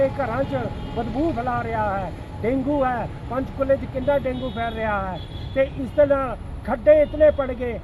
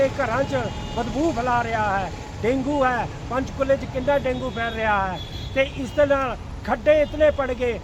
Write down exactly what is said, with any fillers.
ਘਰਾਂ 'ਚ ਬਦਬੂ ਫੈਲਾ ਰਿਹਾ ਹੈ, ਡੇਂਗੂ ਹੈ, ਪੰਚਕੂਲੇ 'ਚ ਕਿੰਨਾ ਡੇਂਗੂ ਫੈਲ ਰਿਹਾ ਹੈ। ਤੇ ਇਸ ਦੇ ਨਾਲ खड्डे इतने पड़ गए,